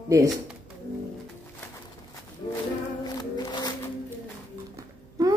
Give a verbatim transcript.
this.